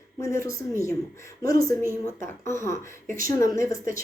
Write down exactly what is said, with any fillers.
Ми не розуміємо. Ми розуміємо так, ага, якщо нам не вистачає